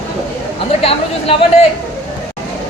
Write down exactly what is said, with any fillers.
అందరూ కెమెరా చూసి నవ్వండి.